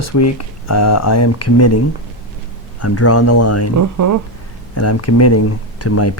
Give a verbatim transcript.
This week, uh, I am committing, I'm drawing the line, mm-hmm. and I'm committing to my